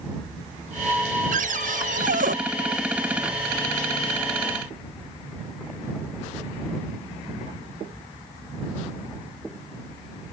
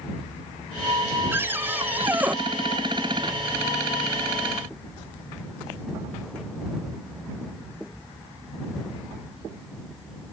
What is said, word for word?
(no speech)